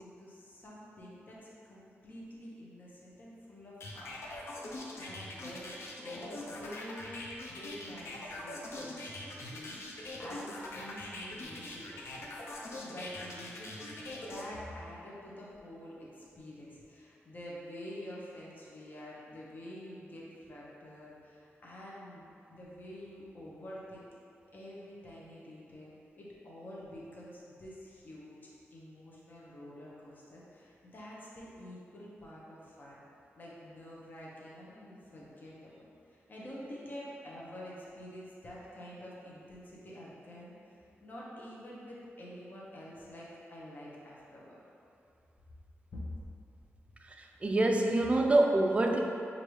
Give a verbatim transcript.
into something that's completely innocent and full of the way your friends react, the way you get flustered, and the way you overthink every tiny detail, it all becomes this huge emotional roller coaster. That's the equal part of fun, like nerve wracking and unforgettable. I don't think I've ever experienced that kind of intensity again, not even with anyone else like I like afterward. Yes, you know, the overthinking